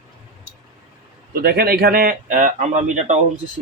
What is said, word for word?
তো দেখেন এখানে আমরা মিটারটা ওহমস